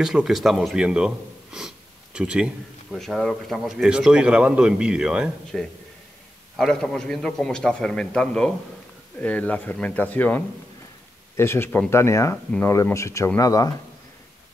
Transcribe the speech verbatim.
¿Qué es lo que estamos viendo, Chuchi? Pues ahora lo que estamos viendo Estoy es cómo... grabando en vídeo, ¿eh? Sí. Ahora estamos viendo cómo está fermentando. Eh, la fermentación es espontánea, no le hemos echado nada.